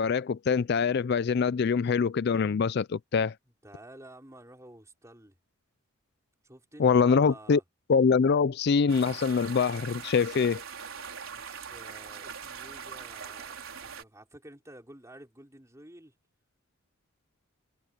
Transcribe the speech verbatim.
وراك وبتاع، انت عارف عايزين نقضي اليوم حلو كده وننبسط وبتاع. تعالى يا عم نروحوا ستانلي. شفت انت؟ ولا نروحوا بسين ولا نروحوا بسين احسن من البحر، شايف ايه؟ على فكرة انت جولد، عارف جولدن جويل؟